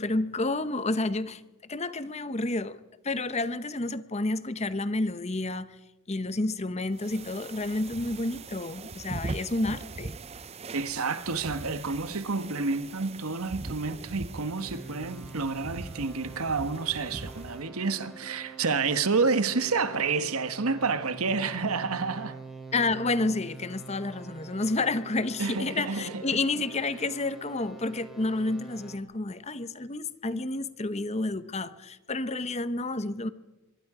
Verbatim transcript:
Pero ¿cómo? O sea, yo que no, que es muy aburrido, pero realmente si uno se pone a escuchar la melodía y los instrumentos y todo, realmente es muy bonito. O sea, es un arte. Exacto, o sea, el cómo se complementan todos los instrumentos y cómo se pueden lograr a distinguir cada uno, o sea, eso es una belleza. O sea, eso, eso se aprecia, eso no es para cualquiera. Ah, bueno, sí, tienes toda la razón, eso no es para cualquiera. Y, y ni siquiera hay que ser como, porque normalmente lo asocian como de, ay, es algo ins- alguien instruido o educado, pero en realidad no, simplemente